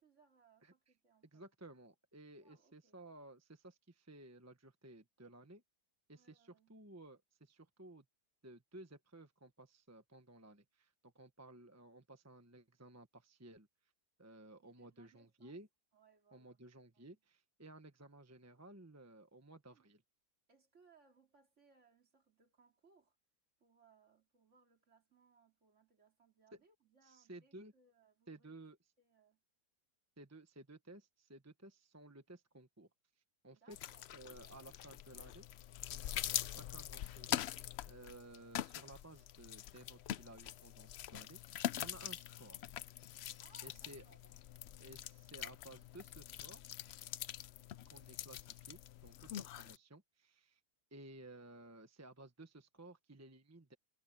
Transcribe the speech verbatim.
plusieurs euh, facultés en fait. Exactement. Et, et Waouh, c'est ok. ça, c'est ça ce qui fait la dureté de l'année. Et Ouais, c'est ouais. surtout, euh, c'est surtout de deux épreuves qu'on passe euh, pendant l'année. Donc on parle, euh, on passe un examen partiel euh, au mois de Séparé, ça? janvier, Ouais, au mois voilà. de Ouais. janvier, et un examen général euh, au mois d'avril. Est-ce que euh, vous passez euh, une sorte de concours pour, euh, pour voir le classement pour l'intégration de C'est l'I A B ou bien c'est dès deux, que euh, vous c'est deux, réussissez... euh, ces deux, ces deux tests, ces deux tests sont le test concours. En fait, D'accord. euh, à la fin de l'année, euh, chacun d'entre nous, euh, sur la base de, des notes qu'il a eues pendant toute l'année, on a un score. Et Ah, c'est, d'accord. et c'est à base de ce score qu'on est classifié dans toute la promotion. Et euh, c'est à base de ce score qu'il élimine